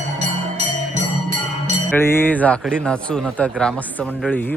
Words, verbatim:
मंडळी जाखडी नाचून आता ग्रामस्थ मंडळी